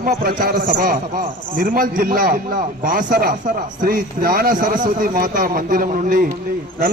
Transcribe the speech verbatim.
ప్రచార సభ నిర్మల్ జిల్లా బాసర శ్రీ జ్ఞాన సరస్వతి మాతా మందిరం నుండి